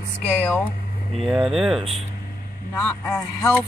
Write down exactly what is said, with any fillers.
scale. Yeah, it is. Not a healthy